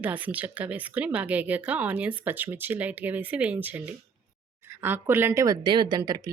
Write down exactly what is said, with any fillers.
దాల్చిన చెక్క వేసుకుని బాగా ఎగాక ఆనియన్స్ పచ్చిమిర్చి లైట్గా వేసి వేయించండి. ఆకుకూరలు అంటే వద్దే వద్దంటారు పిల్లలు.